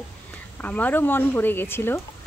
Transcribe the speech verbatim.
আমারও মন ভরে গেছিলো।